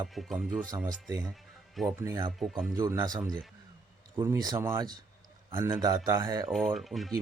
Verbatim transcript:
आपको कमज़ोर समझते हैं वो अपने आप को कमज़ोर ना समझे। कुर्मी समाज अन्नदाता है और उनकी